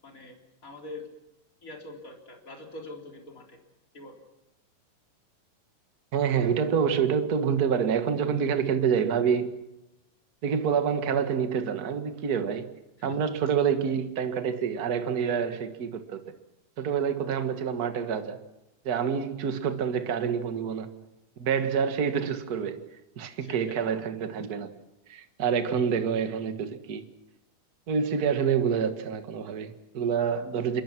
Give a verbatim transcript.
মানে আমাদের ইয়া চলতো, একটা রাজত্ব চলতো কিন্তু মাঠে, কি বলবো। হ্যাঁ হ্যাঁ, এটা তো অবশ্যই, এটা তো ভুলতে পারি না। এখন যখন বিকালে খেলতে যাই ভাবি, দেখি পোলাপান খেলাতে নিতেছে না, আমি বলি, কি রে ভাই, আমরা ছোটবেলায় কি টাইম কাটাইছি, আর এখন এরা সে কি করতেছে। ছোটবেলায় কোথায় আমরা ছিলাম মাঠের রাজা, যে আমি চুজ করতাম যে কারে নিবো নিবো না, ব্যাট যার সেই তো চুজ করবে যে কে সেটাই। খেলায় থাকবে থাকবে না। আর এখন দেখো, এখন হইতেছে কি, ওই স্মৃতি আসলে ভোলা যাচ্ছে না কোনোভাবে, এগুলা ধরো যে